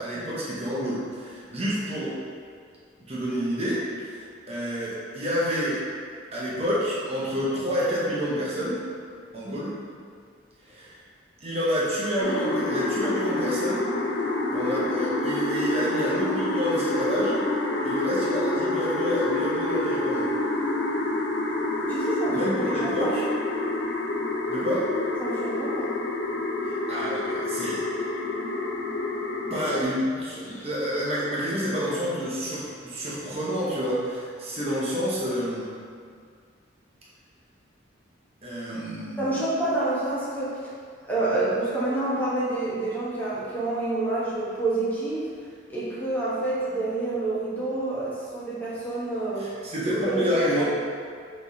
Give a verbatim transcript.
À l'époque, c'était en bleu. Juste pour te donner une idée, euh, il y avait à l'époque entre trois et quatre millions de personnes en Gaule. Il en a tué un million, il a tué un million de personnes. Bon, euh, il, il a mis un autre million en esclavage. Et le reste, il a dit bienvenue à bienvenue dans les Romains. Même pour l'époque. De quoi? Ah, c'est. Pas une. La, la, ma question, c'est pas dans le sens de sur, surprenant, tu vois. C'est dans le sens. Euh, euh, ça me choque pas dans le sens que. Euh, parce que maintenant, on parlait des, des gens qui, a, qui ont une image positive et que, en fait, derrière le rideau, ce sont des personnes. Euh, c'est tellement bien,